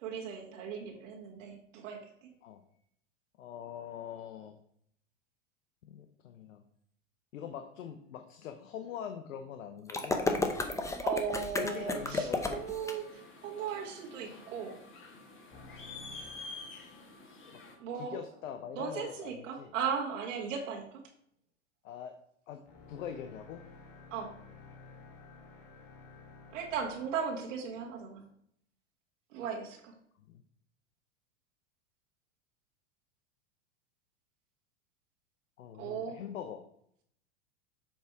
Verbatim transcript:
둘이서 달리기를 했는데 누가 이겼대? 어. 어. 삼계탕이랑 이거 막 좀 막 진짜 허무한 그런 건 아닌데. 어. 허무할 수도 있고. 뭐 이겼다. 넌센스니까. 아 아니야 이겼다니까. 아, 아 누가 이겼냐고? 어. 일단 정답은 두 개 중에 하나잖아. 누가 이겼을까? 어, 오. 햄버거.